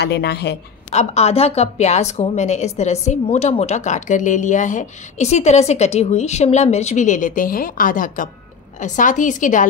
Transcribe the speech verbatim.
लेना है। अब आधा कप प्याज को मैंने इस तरह से मोटा मोटा काट कर ले लिया है। इसी तरह से कटी हुई शिमला मिर्च भी ले लेते हैं आधा कप। साथ ही इसके डाल